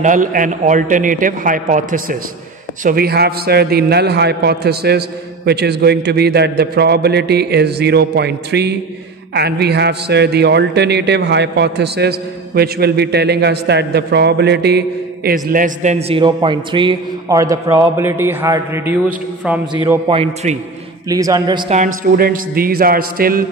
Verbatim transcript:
null and alternative hypothesis. So we have, sir, the null hypothesis, which is going to be that the probability is zero point three. And we have, sir, the alternative hypothesis, which will be telling us that the probability is less than zero point three, or the probability had reduced from zero point three. Please understand, students, these are still